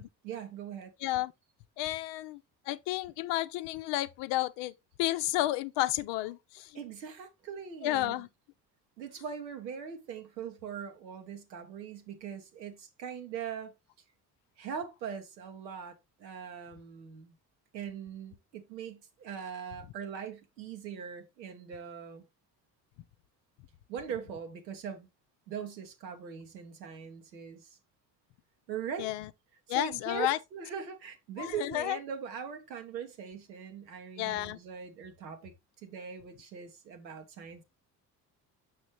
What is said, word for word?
Yeah, go ahead. Yeah. And I think imagining life without it feels so impossible. Exactly. Yeah. That's why we're very thankful for all discoveries because it's kind of help us a lot, um, and it makes uh, our life easier and uh, wonderful because of those discoveries in sciences. All right. Yeah. So I Yes, all right. guess this is the end of our conversation. I really Yeah. enjoyed our topic today, which is about science